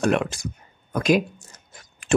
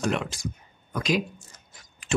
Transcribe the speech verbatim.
alerts. Okay,